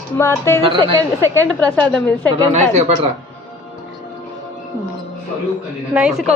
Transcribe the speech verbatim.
మా అత్త ఇది సెకండ్ సెకండ్ ప్రసాదం, ఇది సెకండ్ నైస్.